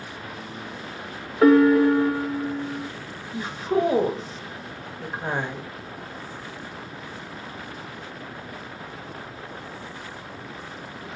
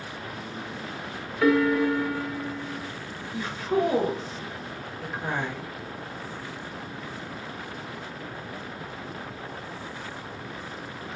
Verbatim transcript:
You fools, he cried.